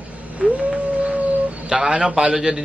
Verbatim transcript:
Tsaka ano, follow nyo din